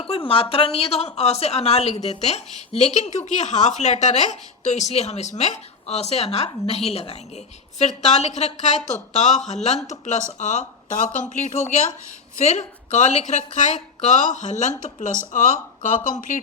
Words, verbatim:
कोई मात्रा नहीं है तो हम अ से अनार लिख देते हैं, लेकिन क्योंकि ये हाफ लेटर है तो इसलिए हम इसमें अ से अनार नहीं लगाएंगे। फिर ता लिख रखा है तो ता हलंत प्लस अ, ता कंप्लीट हो गया। फिर क लिख रखा है, क हलंत प्लस अ, क कंप्लीट